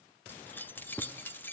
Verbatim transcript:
(no speech)